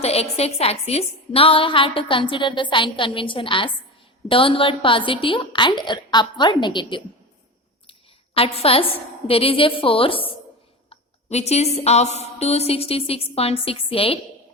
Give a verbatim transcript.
the x-x axis. Now I have to consider the sign convention as downward positive and upward negative. At first, there is a force which is of two hundred sixty-six point six eight